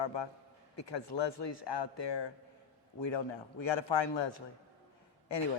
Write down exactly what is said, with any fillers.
Starbucks because Leslie's out there. We don't know. We got to find Leslie. Anyway.